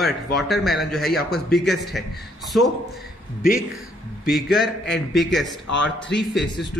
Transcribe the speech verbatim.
But watermelon जो है ये आपके पास बिगेस्ट है. So big, bigger and biggest are three faces to